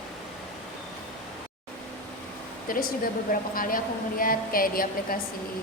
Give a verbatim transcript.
Terus juga beberapa kali aku ngeliat kayak di aplikasi